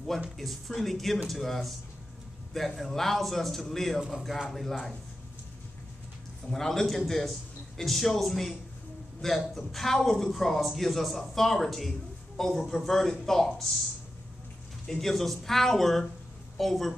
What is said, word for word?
what is freely given to us that allows us to live a godly life. And when I look at this, it shows me that the power of the cross gives us authority over perverted thoughts. It gives us power over